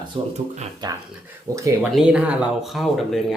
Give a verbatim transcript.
ส่วนทุกอาการนะโอเควันนี้นะฮะเราเข้าดำเนินงาน